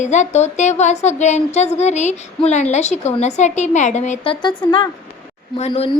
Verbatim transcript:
जातो तेव्हा सगळ्यांच्याच घरी मुलांना शिकवण्यासाठी मॅडम येतातच ना, म्हणून